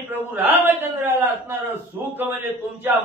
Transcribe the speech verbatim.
प्रभू रामचंद्राला असणारं सुख म्हणजे तुमच्या